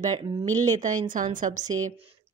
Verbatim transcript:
मिल लेता है इंसान सबसे,